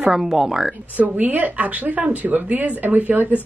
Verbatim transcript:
from Walmart. So we actually found two of these and we feel like this